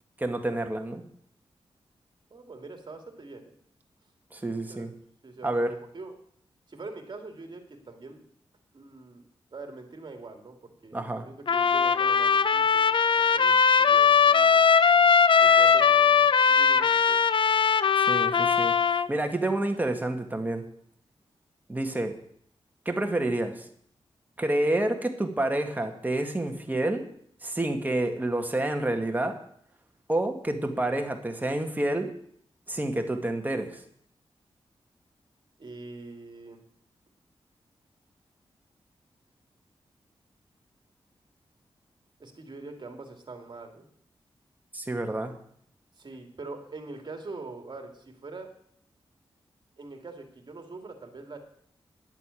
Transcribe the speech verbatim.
que no tenerla, ¿no? Bueno, Palmeiras estaba aceptaría, ¿eh? Sí, sí, sí. sí, sí a ver. Deportivo, si fuera mi caso, yo diría que también, mmm, a ver, mentirme da igual, ¿no? Porque Ajá. Que sí, sí, sí. Mira, aquí tengo una interesante también. Dice, ¿qué preferirías? ¿Creer que tu pareja te es infiel sin que lo sea en realidad? ¿O que tu pareja te sea infiel sin que tú te enteres? Y... Es que yo diría que ambas están mal, ¿eh? Sí, ¿verdad? Sí, pero en el caso, a ver, si fuera, en el caso de que yo no sufra, tal vez la,